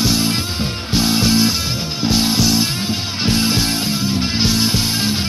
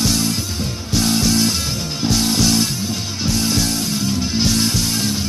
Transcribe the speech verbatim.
(no speech)